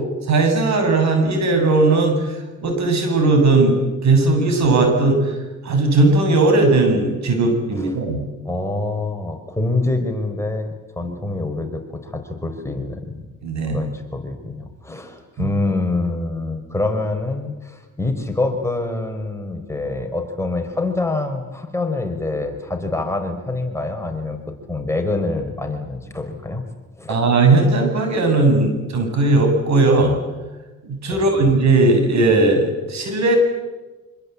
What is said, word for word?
사회생활을 한 이래로는 어떤 식으로든 계속 있어 왔던 아주 전통이 오래된 직업입니다. 어, 공직인데 전통이 오래됐고 자주 볼 수 있는 네. 그런 직업이군요. 음, 그러면은 이 직업은 이제 어떻게 보면 현장 파견을 이제 자주 나가는 편인가요? 아니면 보통 내근을 많이 하는 직업인가요? 아, 현장 파견은 좀 거의 없고요. 주로 이제 예, 실내